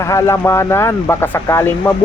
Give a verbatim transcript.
halamanan, baka sakaling mabuhay